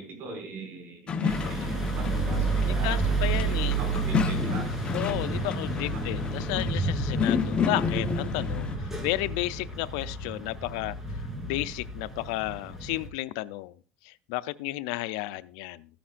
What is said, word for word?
Ito eh. May kaso pa yan eh. Oo, di ba convicted? Tapos nandiyan siya sa Senado. Bakit? Ang tanong. Very basic na question. Napaka basic, napaka simpleng tanong. Bakit nyo hinahayaan yan?